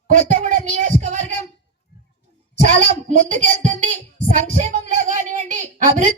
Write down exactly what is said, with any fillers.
కొత్తగూడెం నియోజకవర్గం చాలా ముందుకెళ్తుంది. సంక్షేమంలో కానివ్వండి, అభివృద్ధి